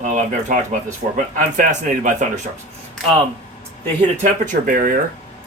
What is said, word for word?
oh, I've never talked about this before, but I'm fascinated by thunderstorms. Um, they hit a temperature barrier